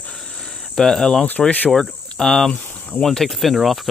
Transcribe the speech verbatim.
But uh, long story short, um, I want to take the fender off.